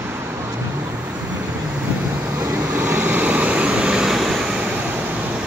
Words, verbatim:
(no speech)